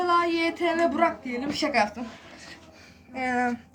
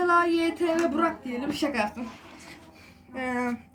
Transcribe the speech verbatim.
Y T V Burak diyelim. Şaka yaptım. Ee,